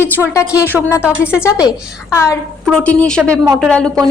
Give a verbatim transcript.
ঝোলটা খেয়ে সোমনাথ অফিসে যাবে আর প্রোটিন হিসেবে মটর আলু পনির